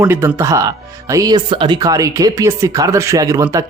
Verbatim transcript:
ಕೊಂಡಿದ್ದಂತಹ I A S ಅಧಿಕಾರಿ KPSC ಕಾರ್ಯದರ್ಶಿಯಾಗಿರುವಂತಹ